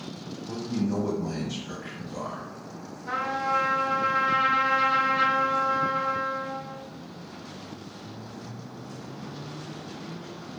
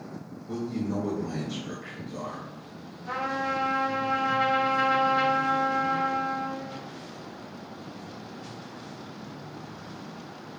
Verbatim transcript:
Well, you know what my instructions are.